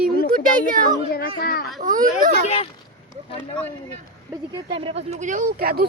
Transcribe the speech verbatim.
कुठे जाऊ जरा सा ओ बजिके कॅमेरा पासून नको जाऊ क्या